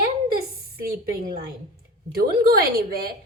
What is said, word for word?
end this sleeping line. Don't go anywhere.